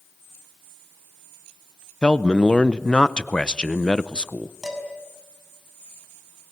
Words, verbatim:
Feldman learned not to question in medical school.